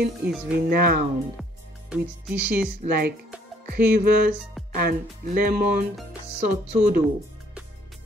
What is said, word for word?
is renowned with dishes like quivers and lemon sotodo.